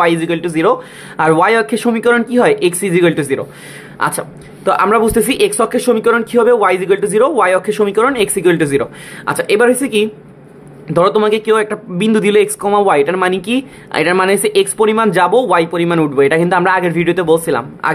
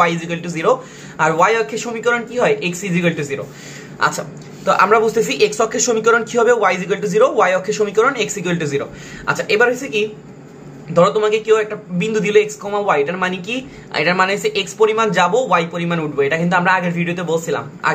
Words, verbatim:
y is equal to zero R y অক্ষের সমীকরণ কি হয় x is equal to zero। আচ্ছা তো আমরা বুঝতেছি x অক্ষের সমীকরণ কি হবে y is equal to zero, y অক্ষের সমীকরণ x equal to zero। আচ্ছা এবার হচ্ছে কি ধরো তোমাকে কেউ একটা বিন্দু দিল x, y, এটার মানে কি, এটার মানে হচ্ছে x পরিমাণ যাবো y পরিমাণ উঠবো, এটা কিন্তু আমরা আগের ভিডিওতে বলছিলাম।